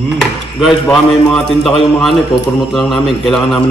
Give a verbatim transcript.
Hmm. Guys, baka may mga tinta kayong mga ano, ipopromote lang namin. Kailangan namin